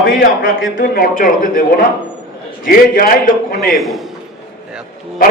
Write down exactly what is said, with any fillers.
আমি আমরা কিন্তু নড়চড় হতে দেব না, যে যাই লক্ষ্য নিয়ে এগো।